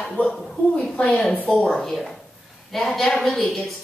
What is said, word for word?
what, who we planning for here. That, that really gets